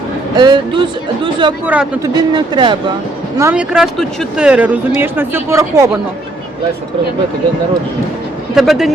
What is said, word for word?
Е, дуже, дуже акуратно, тобі не треба. Нам якраз тут чотири, розумієш, на все пораховано. Леся, пригубити, день народження. Тебе день